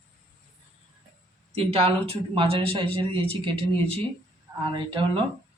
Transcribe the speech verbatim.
তিনটা আলু ছোট মাঝারি সাইজের দিয়েছি, কেটে নিয়েছি। আর এটা হলো